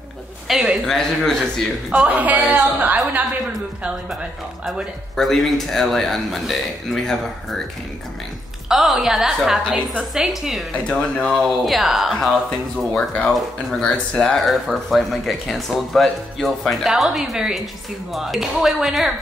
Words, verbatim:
Anyways. Imagine if it was just you. Oh hell no, I would not be able to move Pelly by myself. I wouldn't. We're leaving to L A on Monday and we have a hurricane coming. Oh yeah, that's so happening, I, so stay tuned. I don't know yeah. how things will work out in regards to that or if our flight might get canceled, but you'll find out. That will be a very interesting vlog. The giveaway winner